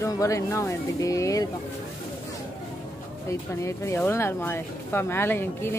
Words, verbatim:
போல இன்னும் அவன் எடுத்துக்கிட்டே இருக்கான். வெயிட் பண்ணி வெயிட் பண்ணி எவ்வளோ நேரமா? இப்போ மேலே என் கீழே